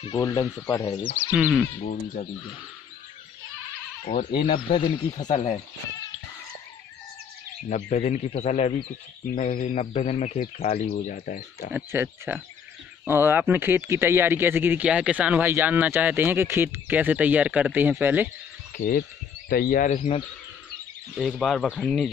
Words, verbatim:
Golden super है ये, गोभी का बीज है, और ये नब्बे दिन की फसल है। नब्बे दिन की फसल है, अभी कुछ नब्बे दिन में खेत खाली हो जाता है इसका। अच्छा अच्छा। और आपने खेत की तैयारी कैसे की थी? क्या है, किसान भाई जानना चाहते हैं कि खेत कैसे तैयार करते हैं। पहले खेत तैयार, इसमें एक बार बखन्नी